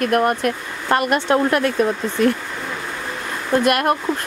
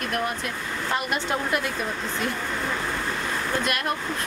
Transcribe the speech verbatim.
কি দেওয়া আছে, তাল গাছটা উল্টা দেখতে পাচ্ছি। তো যাই হোক, খুব